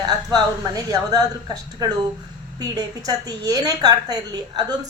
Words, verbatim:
ಅಥವಾ ಅವ್ರ ಮನೇಲಿ ಯಾವುದಾದ್ರೂ ಕಷ್ಟಗಳು, ಪೀಡೆ, ಪಿಚಾತಿ ಏನೇ ಕಾಡ್ತಾ ಇರಲಿ, ಅದೊಂದು